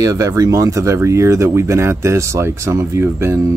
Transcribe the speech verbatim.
of every month of every year that we've been at this. Like, some of you have been